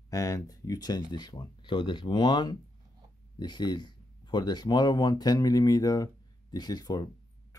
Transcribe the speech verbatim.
and you change this one. So this one, this is for the smaller one, ten millimeter. This is for